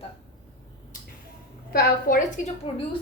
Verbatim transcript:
forest की जो produce